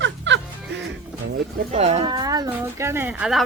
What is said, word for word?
നോക്കണേ അത്